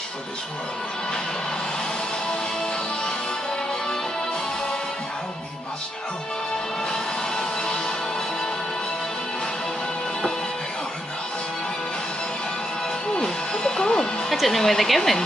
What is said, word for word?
for this world. Now we must hope they are enough. Oh, where'd they go? I don't know where they're going.